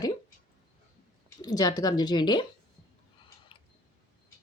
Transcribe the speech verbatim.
జాగ్రత్తగా అబ్జర్వ్ చేయండి.